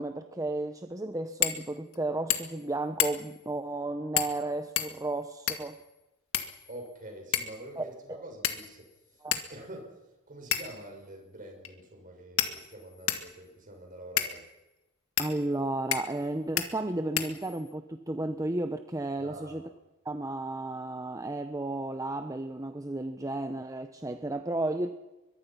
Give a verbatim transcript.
perché c'è presente che sono tipo tutte rosse su bianco o nere sul rosso. Ok, sì, ma volevo chiederti una cosa, come si chiama il brand, insomma, che stiamo andando, che stiamo andando a lavorare? Allora, eh, in realtà mi devo inventare un po' tutto quanto io perché la società Ah, si chiama Evo Label, una cosa del genere, eccetera. Però io